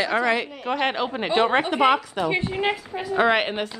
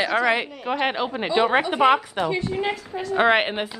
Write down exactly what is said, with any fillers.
All right, go ahead, open it. Oh, Don't wreck okay. the box, though. Here's your next present. All right, and this is